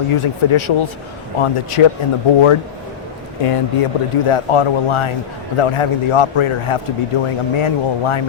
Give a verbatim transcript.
using fiducials on the chip and the board, and be able to do that auto align without having the operator have to be doing a manual alignment.